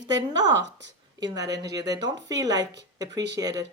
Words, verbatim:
if they're not in that energy, they don't feel like appreciated,